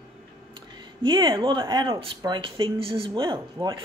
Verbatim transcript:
Yeah, a lot of adults break things as well, like